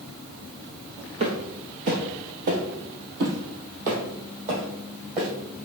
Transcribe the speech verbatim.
(no speech)